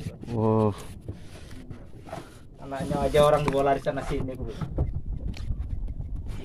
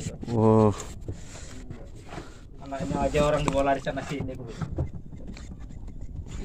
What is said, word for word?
Wow. Anaknya aja orang bola di sana sini, Bu.